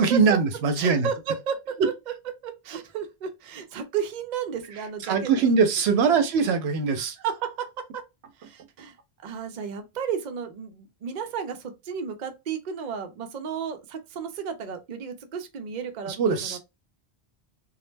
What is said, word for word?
品なんです、間違いなく。作品なんですね、あのジャケット。作品です。素晴らしい作品です。ああ、じゃあやっぱりその、ん皆さんがそっちに向かっていくのは、ま、そのさその姿がより美しく見えるからっそうです。ていうのが